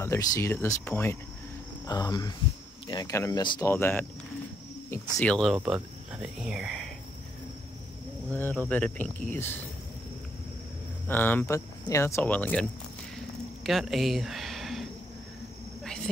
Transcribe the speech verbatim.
other seat at this point. Um, yeah, I kind of missed all that. You can see a little bit of it here. A little bit of pinkies. Um, but yeah, that's all well and good. Got a